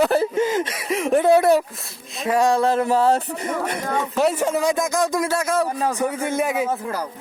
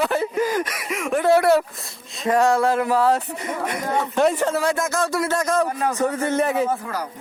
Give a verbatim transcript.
ওটা ওটা শালার মাছ। এই শালা ভাই দেখাও, তুমি দেখাও, ছবি তুললে আগে।